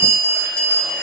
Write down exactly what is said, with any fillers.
(no speech)